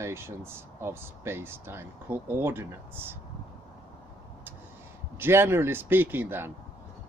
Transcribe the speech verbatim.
relations of space-time coordinates. Generally speaking then,